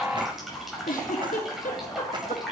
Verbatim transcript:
(no speech)